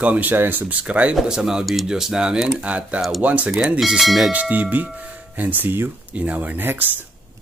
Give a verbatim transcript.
comment, share, and subscribe sa mga videos namin. At uh, once again, this is Medj T V, and see you in our next